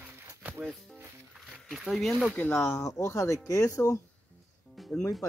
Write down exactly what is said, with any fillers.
Pues estoy viendo que la hoja de queso es muy parecida.